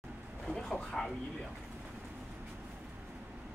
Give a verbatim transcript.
ผมก็ขาวๆอย่างนี้เลย